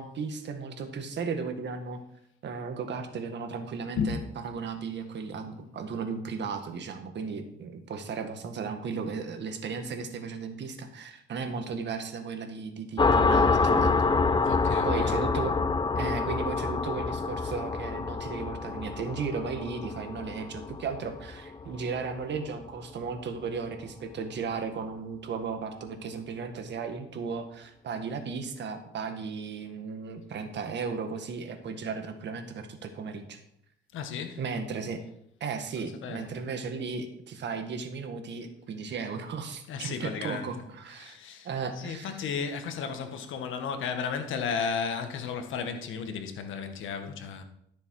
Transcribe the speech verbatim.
piste molto più serie dove ti danno eh, go-kart che sono tranquillamente paragonabili a quelli, a- ad uno di un privato, diciamo, quindi mh, puoi stare abbastanza tranquillo che l'esperienza che stai facendo in pista non è molto diversa da quella di, di- di- di un'auto, ecco. Ok, Poi c'è ok. tutto, eh, quindi poi c'è tutto quel discorso che non ti devi portare niente in giro, vai lì, ti fai il noleggio, più che altro il girare a noleggio ha un costo molto superiore rispetto a girare con un tuo go-kart, perché semplicemente se hai il tuo paghi la pista, paghi mm, trenta euro così e puoi girare tranquillamente per tutto il pomeriggio. Ah sì? Mentre se, eh Non lo sì, sapevo. mentre invece lì ti fai dieci minuti, quindici euro, Eh sì, è praticamente. poco. Eh, Sì, infatti eh, questa è la cosa un po' scomoda, no? Che veramente le- anche solo per fare venti minuti devi spendere venti euro, cioè...